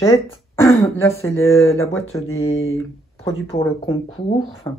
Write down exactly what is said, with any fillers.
Là, c'est la boîte des produits pour le concours. Enfin,